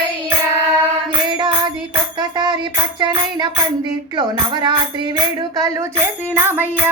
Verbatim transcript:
ఏడాదికొక్కసారి పచ్చనైన పందిట్లో నవరాత్రి వేడుకలు చేసినామయ్యా.